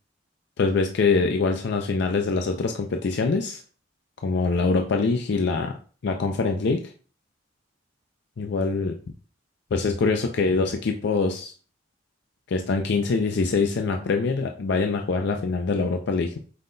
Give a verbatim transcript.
Pues ves que igual son las finales de las otras competiciones, como la Europa League y la, la Conference League. Igual, pues es curioso que dos equipos que están quince y dieciséis en la Premier vayan a jugar la final de la Europa League.